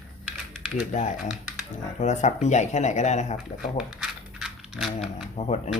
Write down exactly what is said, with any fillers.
ยืดได้อ่ะโทรศัพท์เป็นใหญ่แค่ไหนก็ได้นะครับแล้วก็หดอ่าพอหดอันนี้